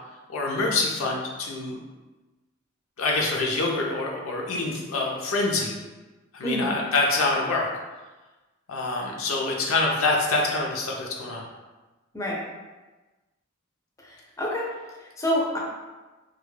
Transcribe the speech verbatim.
or emergency fund to, I guess, for his yogurt or or eating uh, frenzy. I mean, Mhm. uh, that's how it work. Um, so it's kind of that's that's kind of the stuff that's going on. Right. Okay. So